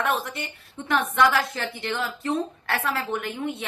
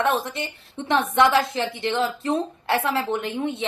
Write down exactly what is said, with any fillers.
ज्यादा हो सके उतना ज्यादा शेयर कीजिएगा। और क्यों ऐसा मैं बोल रही हूँ,